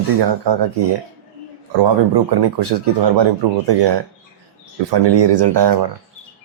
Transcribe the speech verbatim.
जहाँ कहाँ का की है और वहाँ पे इम्प्रूव करने की कोशिश की तो हर बार इम्प्रूव होते गया है। फिर फाइनली ये रिजल्ट आया हमारा।